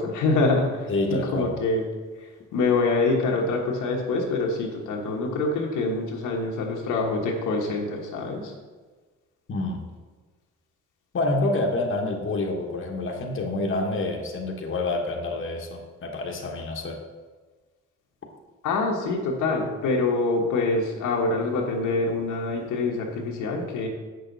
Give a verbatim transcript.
Sí, tal Como cual. que me voy a dedicar a otra cosa después, pero sí, total, no, no creo que le queden muchos años a los trabajos de call center, ¿sabes? Mm. Bueno, creo que depende también del público. Por ejemplo, la gente muy grande siento que igual va a depender de eso. Me parece a mí, no sé. Ah, sí, total, pero pues ahora los va a atender una inteligencia artificial que